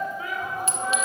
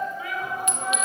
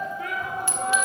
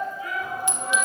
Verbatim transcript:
(no speech)